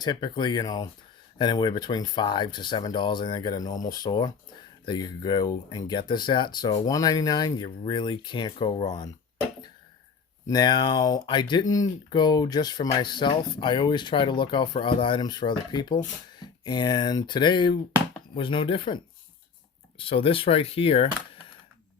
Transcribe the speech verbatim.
typically, you know, anywhere between five to seven dollars, I think, at a normal store that you could go and get this at. So one ninety-nine, you really can't go wrong. Now, I didn't go just for myself. I always try to look out for other items for other people, and today was no different. So this right here,